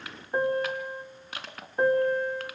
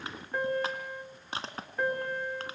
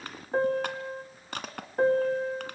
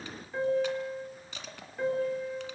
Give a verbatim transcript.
(no speech)